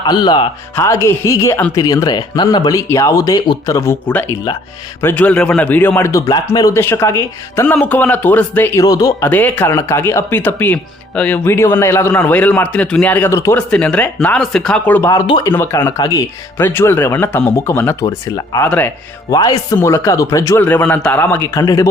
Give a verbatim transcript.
ಅಲ್ಲ, ಹಾಗೆ ಹೀಗೆ ಅಂತೀರಿ ಅಂದರೆ ನನ್ನ ಬಳಿ ಯಾವುದೇ ಉತ್ತರವೂ ಕೂಡ ಇಲ್ಲ. ಪ್ರಜ್ವಲ್ ರೇವಣ್ಣ ವಿಡಿಯೋ ಮಾಡಿದ್ದು ಬ್ಲ್ಯಾಕ್ ಮೇಲ್ ಉದ್ದೇಶಕ್ಕಾಗಿ, ತನ್ನ ಮುಖವನ್ನು ತೋರಿಸದೇ ಇರೋದು ಅದೇ ಕಾರಣಕ್ಕಾಗಿ. ಅಪ್ಪಿ ತಪ್ಪಿ ವಿಡಿಯೋವನ್ನು ಎಲ್ಲಾದರೂ ನಾನು ವೈರಲ್ ಮಾಡ್ತೀನಿ ಅಥವಾ ಇನ್ಯಾರಿಗಾದರೂ ತೋರಿಸ್ತೀನಿ ಅಂದರೆ ನಾನು ಸಿಕ್ಕಾಕೊಳ್ಬಾರ್ದು ಎನ್ನುವ ಕಾರಣಕ್ಕಾಗಿ ಪ್ರಜ್ವಲ್ ರೇವಣ್ಣ ತಮ್ಮ ಮುಖವನ್ನು ತೋರಿಸಿಲ್ಲ. ಆದರೆ ವಾಯ್ಸ್ ಮೂಲಕ ಅದು ಪ್ರಜ್ವಲ್ ರೇವಣ್ಣ ಅಂತ ಆರಾಮಾಗಿ ಕಂಡುಹಿಡಿಬಹುದು.